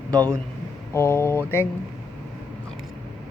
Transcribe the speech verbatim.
넣은 오뎅.